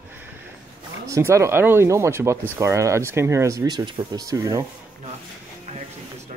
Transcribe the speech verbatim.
Since I don't, I don't really know much about this car. I, I just came here as research purpose too, you know. No, I actually just started.